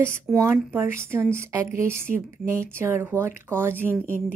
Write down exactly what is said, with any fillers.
Is one person's aggressive nature what causing in